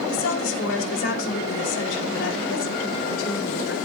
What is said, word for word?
To sell this for us was absolutely essential, but I think it's important to